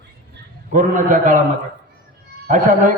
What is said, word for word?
कोरोनाच्या काळामध्ये अशा